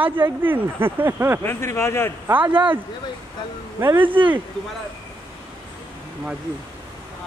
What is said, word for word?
आज एक दिन मंत्री आज आज आज आज मैं भी जी तुम्हारा माजी